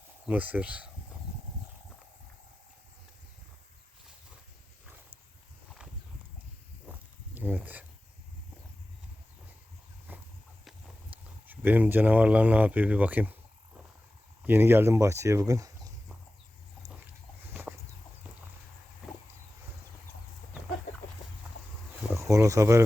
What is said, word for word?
mısır. Evet. Şu benim canavarlar ne yapıyor bir bakayım. Yeni geldim bahçeye bugün. Bak horoz haber